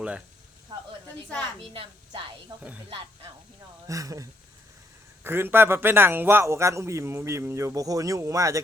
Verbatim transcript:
เลยเขาเอิญวันนี้ก็มีน้ำใจเขาขึ้นไปหลัดเอาพี่น้องคืนไปไปนั่งว่าวกันอุ้มบิ่มอุ้มบิ่มอยู่โบโคยู่มาจะ